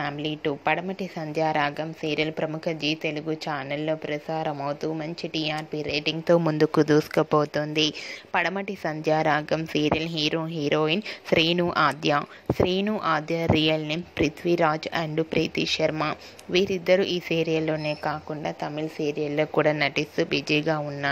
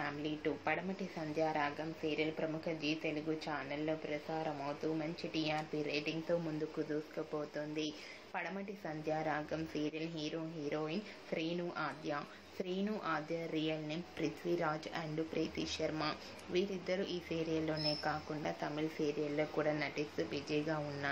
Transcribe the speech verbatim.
Family two పడమటి Sandhyaragam serial ప్రముఖ G Telugu ఛానల్లో ప్రసారమవుతూ మంచి టీఆర్పీ రేటింగ్తో ముందుకు దూసుకుపోతుంది. పడమటి Sandhyaragam serial hero heroine Srinu Aadya. Srinu Aadya real name Prithviraj and ప్రీతి శర్మ. వీరిద్దరూ ఈ సీరియల్లోనే కాకుండా తమిళ సీరియల్లో కూడా నటిస్తూ బిజీగా ఉన్నారు.